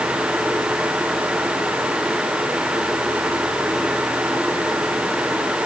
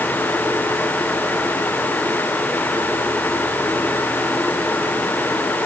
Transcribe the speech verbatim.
(no speech)